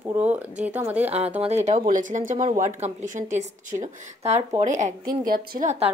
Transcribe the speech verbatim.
পুরো যেহেতু আমাদের তোমাদের এটাও বলেছিলাম যে আমার ওয়ার্ড কমপ্লিশন টেস্ট ছিল, তারপরে একদিন গ্যাপ ছিল আর তার